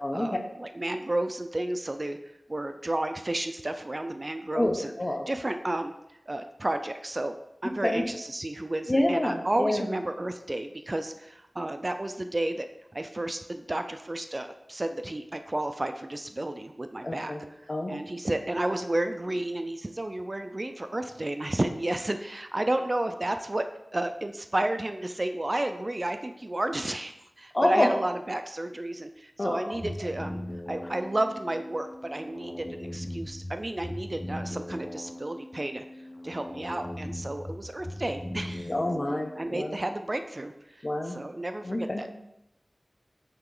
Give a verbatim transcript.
Oh, uh, okay. like mangroves and things, so they were drawing fish and stuff around the mangroves Oh, and cool. different, um, uh, projects, so I'm very Okay. anxious to see who wins it, and I Yeah, always yeah. remember Earth Day because, uh, that was the day that I first the doctor first, uh, said that he I qualified for disability with my back, Okay. and Oh, he said and I was wearing green, and he says, "Oh, you're wearing green for Earth Day," and I said, "Yes," and I don't know if that's what, uh, inspired him to say, "Well, I agree, I think you are disabled," but I had a oh, lot of back surgeries, and so I needed oh, to, um I I loved my work, but I needed an excuse. I mean, I needed, uh, some kind of disability pay to to help me out, and so it was Earth Day. oh So my, I made the wow, had the breakthrough. wow. So never forget that. Okay.